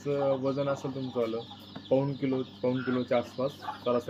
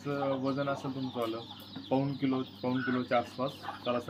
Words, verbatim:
वजन असेल तुमचं आलं पाऊण किलो पाऊण किलोच्या आसपास सरासरी